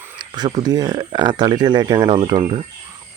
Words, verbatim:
പക്ഷേ പുതിയ തളിരിലയൊക്കെ അങ്ങനെ വന്നിട്ടുണ്ട്.